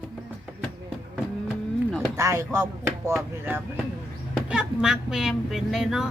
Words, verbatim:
ตายครอบครัวไปแล้วจักมักแม่เป็นเลยเนาะ